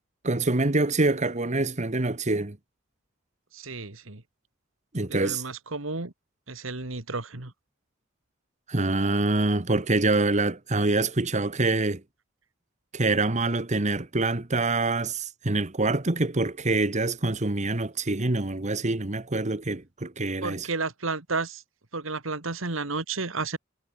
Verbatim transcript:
Consumen dióxido de carbono y desprenden oxígeno. Sí, sí. Pero el Entonces, más común es el nitrógeno. ah, porque yo la, había escuchado que, que era malo tener plantas en el cuarto, que porque ellas consumían oxígeno o algo así, no me acuerdo que por qué era eso. Porque las plantas, porque las plantas en la noche hacen